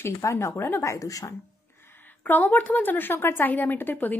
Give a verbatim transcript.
শিল্পায়ন নগরায়ন ও বায়ু দূষণ। ক্রমবর্ধমান জনসংখ্যার চাহিদা মেটাতে প্রতিদিন